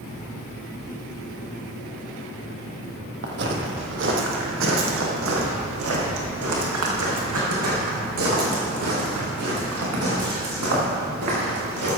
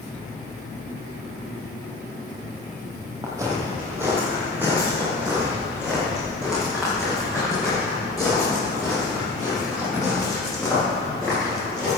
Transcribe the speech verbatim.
(no speech)